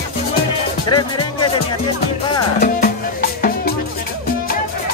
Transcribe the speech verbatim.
Tres merengues de mi atienda.